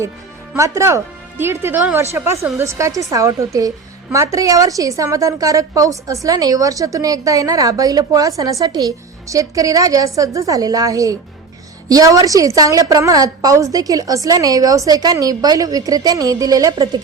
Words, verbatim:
मात्र दीड ते दोन वर्षापासून दुष्काळाचे सावट होते. मात्र यावर्षी समाधानकारक पाऊस असल्याने वर्षातून एकदा येणारा बैलपोळा सणासाठी शेतकरी राजा सज्ज झालेला आहे. यावर्षी चांगल्या प्रमाणात पाऊस देखील असल्याने व्यावसायिकांनी बैल विक्रेत्यांनी दिलेल्या प्रतिक्रिया